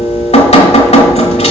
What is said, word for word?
(no speech)